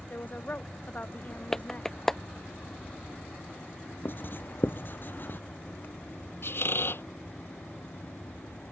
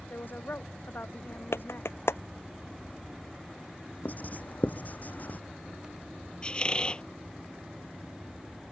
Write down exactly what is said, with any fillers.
There was a rope about the animal's neck.